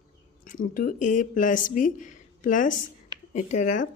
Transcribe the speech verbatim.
into এ plus B plus এটার half